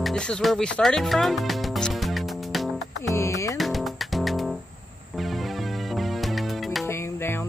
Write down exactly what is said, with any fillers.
This is where we started from. And we came down